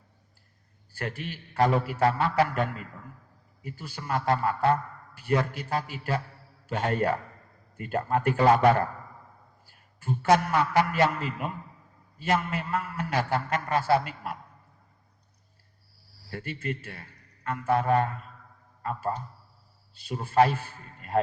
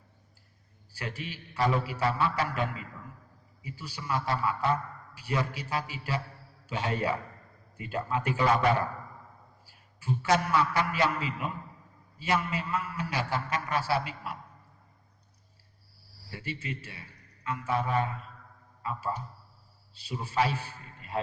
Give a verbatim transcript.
Jadi kalau kita makan dan minum itu semata-mata biar kita tidak bahaya, tidak mati kelaparan. Bukan makan yang minum yang memang mendatangkan rasa nikmat. Jadi beda antara apa? Survive